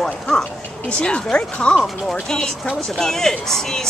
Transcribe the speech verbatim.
Boy, huh? He seems yeah. very calm, Laura. Tell, he, us, tell us about he him. He is. He's